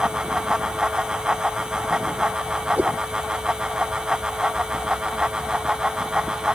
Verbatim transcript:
(no speech)